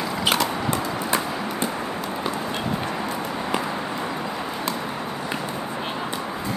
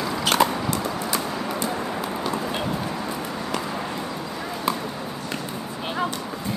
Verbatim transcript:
(no speech)